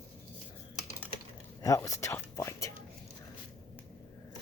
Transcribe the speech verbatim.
That was a tough fight.